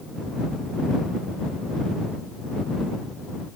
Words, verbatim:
(no speech)